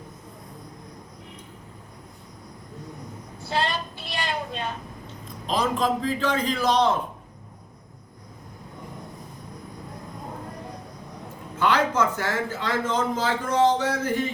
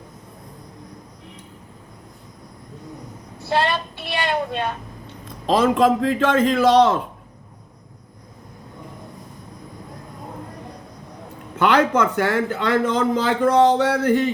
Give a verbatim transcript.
Sir अब clear हो गया। On computer he lost five percent and on micro oven he